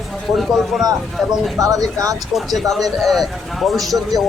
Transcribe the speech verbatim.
পরিকল্পনা এবং তারা যে কাজ করছে, তাদের ভবিষ্যৎ যে